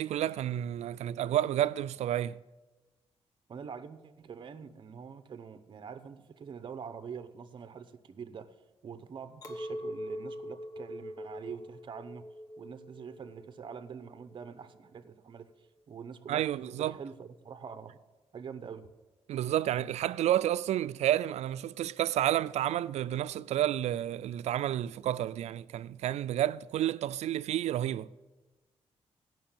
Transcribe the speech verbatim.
كلها كان كانت اجواء بجد مش طبيعيه. وانا اللي عاجبني كمان ان هو كانوا يعني عارف انت فكره ان دوله عربيه بتنظم الحدث الكبير ده وتطلع بالشكل اللي الناس كلها بتتكلم عليه وتحكي عنه، والناس لسه شايفه ان كاس العالم ده اللي معمول ده من احسن الحاجات اللي اتعملت، والناس كلها ايوه بتقول حلو، بالظبط. فبصراحه حاجه جامده قوي. بالظبط يعني لحد دلوقتي اصلا بيتهيألي انا ما شفتش كاس عالم اتعمل ب- بنفس الطريقه اللي, اللي اتعمل في قطر دي، يعني كان كان بجد كل التفاصيل اللي فيه رهيبه.